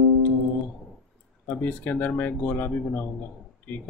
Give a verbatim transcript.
तो अभी इसके अंदर मैं एक गोला भी बनाऊंगा, ठीक